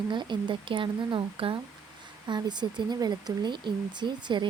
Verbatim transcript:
നിങ്ങൾ എന്തൊക്കെയാണെന്ന് നോക്കാം. ആവശ്യത്തിന് വെളുത്തുള്ളി, ഇഞ്ചി, ചെറിയ